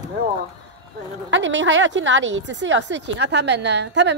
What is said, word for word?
没有啊。啊，你们还要去哪里？只是有事情啊？他们呢？他们。